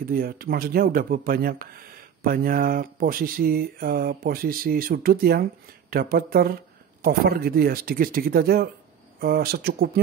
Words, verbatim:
gitu ya. Maksudnya udah banyak banyak posisi uh, posisi sudut yang dapat tercover gitu ya. Sedikit-sedikit aja uh, secukupnya